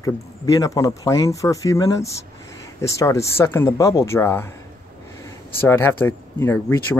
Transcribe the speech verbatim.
After being up on a plane for a few minutes, it started sucking the bubble dry. So I'd have to, you know, reach around